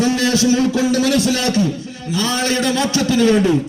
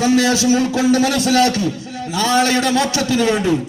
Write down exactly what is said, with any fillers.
സന്ദേശം ഉൾക്കൊണ്ട് മനസ്സിലാക്കി നാളെയുടെ മോക്ഷത്തിന് വേണ്ടി